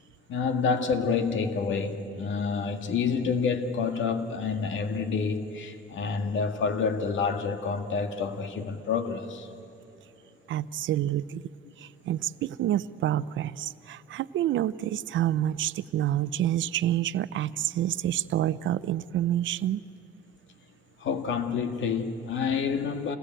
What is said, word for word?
Uh, that's a great takeaway. Uh, it's easy to get caught up in every day and uh, forget the larger context of a human progress. Absolutely. And speaking of progress, have you noticed how much technology has changed our access to historical information? How completely. I remember